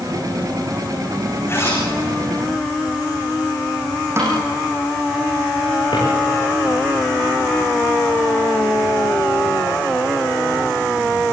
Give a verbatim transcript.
(no speech)